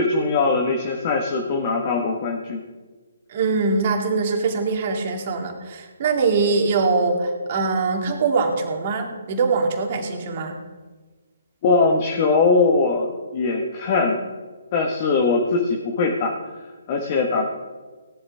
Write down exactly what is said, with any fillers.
最重要的那些赛事都拿到过冠军。嗯，那真的是非常厉害的选手呢。那你有嗯、呃看过网球吗？你对网球感兴趣吗？网球我也看，但是我自己不会打，而且打